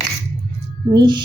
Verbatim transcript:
মিশ